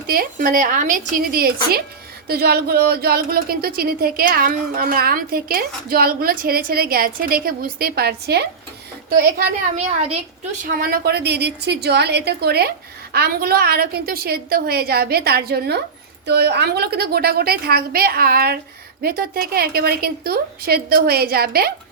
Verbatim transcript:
মানে আমে চিনি দিয়েছি, তো জলগুলো জলগুলো কিন্তু চিনি থেকে আম আমরা আম থেকে জলগুলো ছেড়ে ছেড়ে গেছে, দেখে বুঝতেই পারছে। তো এখানে আমি আর একটু সামান্য করে দিয়ে দিচ্ছি জল, এতে করে আমগুলো আরও কিন্তু সেদ্ধ হয়ে যাবে তার জন্য। তো আমগুলো কিন্তু গোটা গোটাই থাকবে আর ভেতর থেকে একেবারে কিন্তু সেদ্ধ হয়ে যাবে।